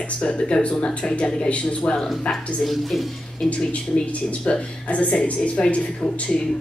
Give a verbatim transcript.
expert that goes on that trade delegation as well and factors in, in into each of the meetings. But as I said, it's, it's very difficult to